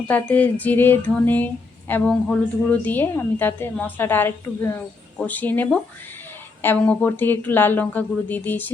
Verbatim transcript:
তাতে জিরে ধনে এবং হলুদ গুঁড়ো দিয়ে আমি তাতে মশলাটা আরেকটু কষিয়ে নেব এবং ওপর থেকে একটু লাল লঙ্কা গুঁড়ো দিয়ে দিয়েছি।